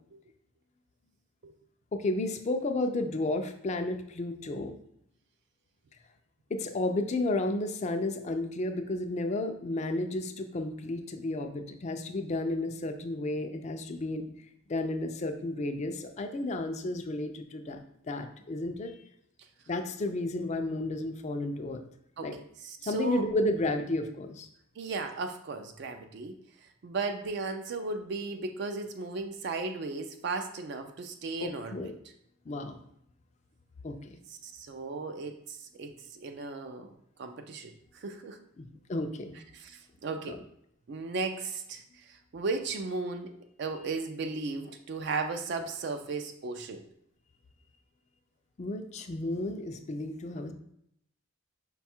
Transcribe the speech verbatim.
Okay, we spoke about the dwarf planet Pluto. Its orbiting around the sun is unclear because it never manages to complete the orbit. It has to be done in a certain way, it has to be in, done in a certain radius. So I think the answer is related to that, that, isn't it? That's the reason why moon doesn't fall into earth. Okay, Like something to do so with the gravity, of course. yeah, of course, gravity. But the answer would be because it's moving sideways fast enough to stay in Okay. orbit. Wow. Okay. So it's it's in a competition. Okay. Uh, Okay. Next, which moon uh, is believed to have a subsurface ocean? which moon is believed to have